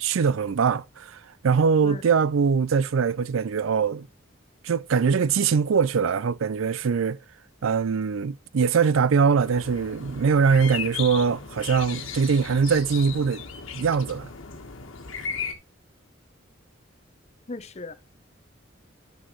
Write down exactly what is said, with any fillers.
去的很棒。然后第二部再出来以后就感觉哦，就感觉这个激情过去了，然后感觉是嗯也算是达标了，但是没有让人感觉说好像这个电影还能再进一步的样子了。确实。